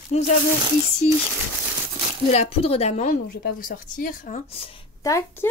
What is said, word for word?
Nous avons ici de la poudre d'amande, donc je ne vais pas vous sortir. Hein. Tac.